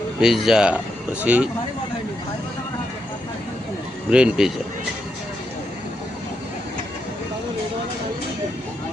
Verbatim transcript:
Pizza, પછી green pizza.